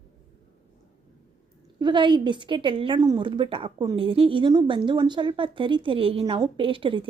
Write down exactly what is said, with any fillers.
ಇವಾಗ ಈ ಬಿಸ್ಕೆಟ್ ಎಲ್ಲನೂ ಮುರಿದ್ಬಿಟ್ಟು ಹಾಕ್ಕೊಂಡಿದ್ದೀನಿ. ಇದನ್ನು ಬಂದು ಒಂದು ಸ್ವಲ್ಪ ತರಿ ತರಿಯಾಗಿ ನಾವು ಪೇಸ್ಟ್ ರೀತಿ